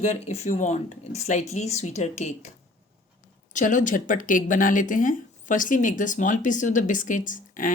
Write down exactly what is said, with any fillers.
sugar if you want slightly sweeter cake. चलो झटपट cake बना लेते हैं. Firstly make the small pieces of the biscuits and